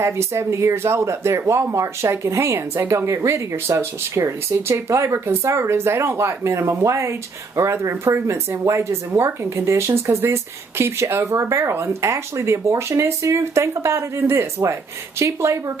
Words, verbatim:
have you seventy years old up there at Walmart shaking hands. They're going to get rid of your Social Security. See, cheap labor conservatives, they don't like minimum wage or other improvements in wages and working conditions because this keeps you over a barrel. And actually, the abortion issue, think about it in this way. Cheap labor